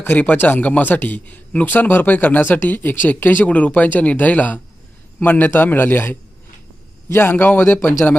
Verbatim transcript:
खरीपाच्या हंगामासाठी नुकसान भरपाई करण्यासाठी एकशे एक्क्याऐंशी कोटी रुपयांच्या निर्धारीला मान्यता मिळाली आहे। या हंगामामध्ये पंचनाम्या